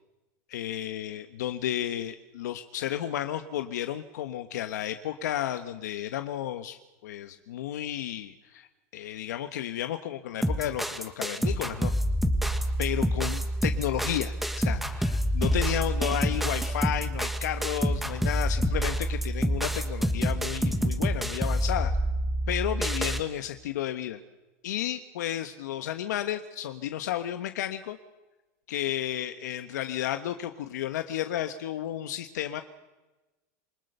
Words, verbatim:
eh, donde los seres humanos volvieron como que a la época donde éramos pues muy, eh, digamos que vivíamos como con la época de los, de los cavernícolas, ¿no? Pero con tecnología, o sea, no teníamos, no hay wifi, no hay carros, no hay nada, simplemente que tienen una tecnología muy, muy buena, muy avanzada, pero viviendo en ese estilo de vida. Y pues los animales son dinosaurios mecánicos que en realidad lo que ocurrió en la Tierra es que hubo un sistema